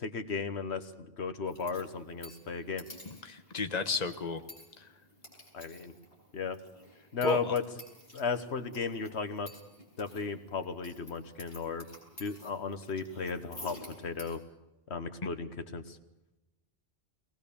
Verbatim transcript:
pick a game and let's go to a bar or something and let's play a game. Dude, that's so cool. I mean, yeah. No, well, but as for the game you're talking about, definitely probably do Munchkin or do uh, honestly play the Hot Potato um, Exploding Kittens.